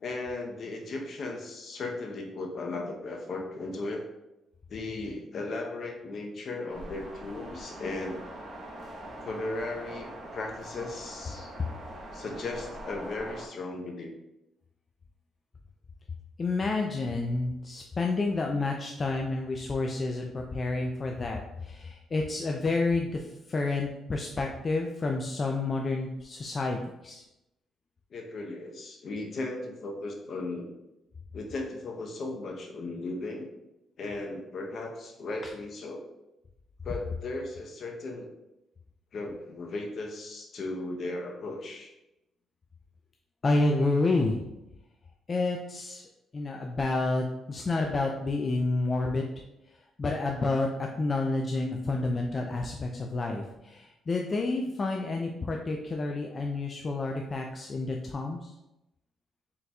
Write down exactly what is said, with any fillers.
And the Egyptians certainly put a lot of effort into it. The elaborate nature of their tombs and funerary practices suggest a very strong belief. Imagine spending that much time and resources in preparing for that. It's a very different perspective from some modern societies. It really is. We tend to focus on we tend to focus so much on living, and perhaps rightly so. But there's a certain gravitas to their approach. I agree. It's you know about it's not about being morbid, but about acknowledging fundamental aspects of life. Did they find any particularly unusual artifacts in the tombs?